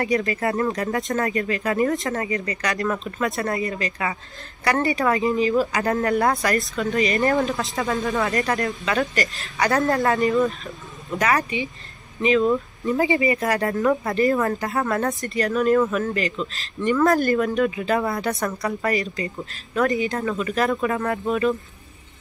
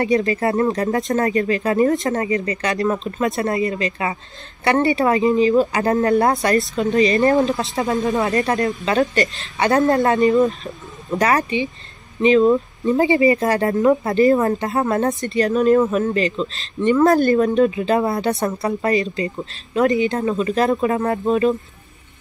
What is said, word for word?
ಚೆನ್ನಾಗಿರ್ಬೇಕಾ, ನಿಮ್ಮ ಗಂಡ ಚೆನ್ನಾಗಿರ್ಬೇಕಾ, ನೀವು ಚೆನ್ನಾಗಿರ್ಬೇಕಾ, ನಿಮ್ಮ ಕುಟುಂಬ ಚೆನ್ನಾಗಿರ್ಬೇಕಾ? ಖಂಡಿತವಾಗಿಯೂ ನೀವು ಅದನ್ನೆಲ್ಲ ಸಹಿಸ್ಕೊಂಡು ಏನೇ ಒಂದು ಕಷ್ಟ ಬಂದರೂ ಅದೇ ತಡೆ ಬರುತ್ತೆ, ಅದನ್ನೆಲ್ಲ ನೀವು ದಾಟಿ ನೀವು ನಿಮಗೆ ಬೇಕಾದನ್ನು ಪಡೆಯುವಂತಹ ಮನಸ್ಥಿತಿಯನ್ನು ನೀವು ಹೊಂದಬೇಕು. ನಿಮ್ಮಲ್ಲಿ ಒಂದು ದೃಢವಾದ ಸಂಕಲ್ಪ ಇರಬೇಕು. ನೋಡಿ, ಇದನ್ನು ಹುಡುಗರು ಕೂಡ ಮಾಡ್ಬೋದು,